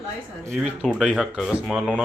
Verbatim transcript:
ਇਹ ਵੀ ਤੁਹਾਡਾ ਹੀ ਹੱਕ ਹੈਗਾ ਸਮਾਨ ਲਾਉਣਾ।